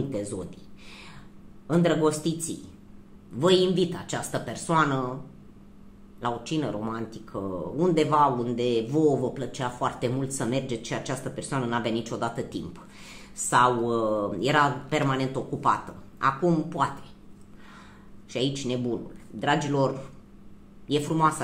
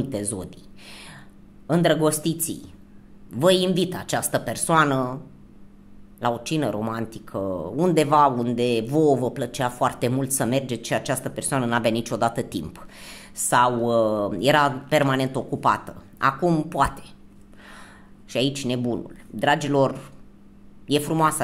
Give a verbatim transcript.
multe zodii. Îndrăgostiții, vă invit această persoană la o cină romantică, undeva unde vouă vă plăcea foarte mult să mergeți și această persoană n-avea niciodată timp sau uh, era permanent ocupată. Acum poate. Și aici nebunul. Dragilor, e frumoasă